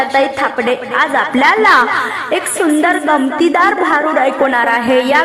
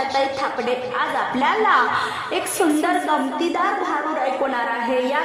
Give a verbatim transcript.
थापडे आज आपल्याला एक सुंदर गमतीदार भारूड ऐकवणार आहे। या